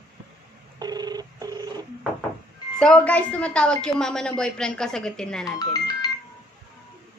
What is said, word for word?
So guys, tumatawag yung mama ng boyfriend ko. Sagutin na natin.